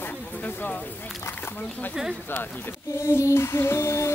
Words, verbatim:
なんか